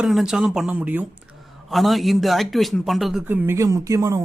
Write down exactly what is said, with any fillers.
நினைச்சாலும் பண்ண முடியும். ஆனால் இந்த ஆக்டிவேஷன் பண்ணுறதுக்கு மிக முக்கியமான